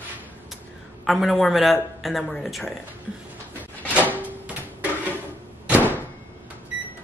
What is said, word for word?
I'm gonna warm it up and then we're gonna try it.